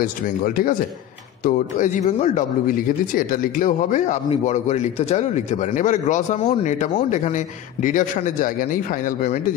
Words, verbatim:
West Bengal, ঠিক আছে। তো এজি বেঙ্গল ডব্লিউবি লিখে দিচ্ছি, এটা লিখলেও হবে, আপনি বড় করে লিখতে চাইলেও লিখতে পারেন। এবারে গ্রস অ্যামাউন্ট, নেট অ্যামাউন্ট, এখানে ডিডাকশানের জায়গা নেই ফাইনাল পেমেন্টে।